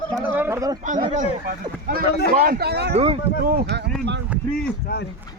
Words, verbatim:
One, two, two, three.